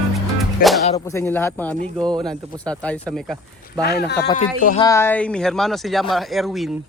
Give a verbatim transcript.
Magandang araw po sa inyo lahat mga amigo. Nandito po sa tayo sa may bahay ng kapatid ko. Hi! Mi hermano se llama Erwin.